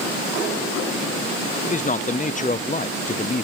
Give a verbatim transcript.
It is not the nature of life to believe